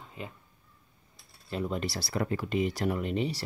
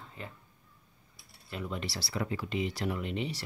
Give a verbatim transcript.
ya. Jangan lupa di subscribe, ikuti channel ini.